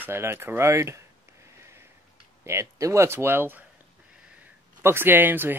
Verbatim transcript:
so they don't corrode. Yeah, it works well. Box games, we